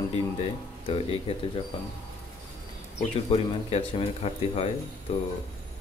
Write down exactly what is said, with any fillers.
ডিম দেয়। তো এই ক্ষেত্রে যখন প্রচুর পরিমাণ ক্যালসিয়ামের ঘাটতি হয় তো